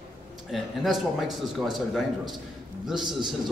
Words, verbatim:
And, and that's what makes this guy so dangerous. This is his